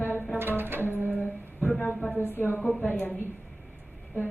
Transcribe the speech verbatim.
v ramach programu partnerskiego Cooper Jambik.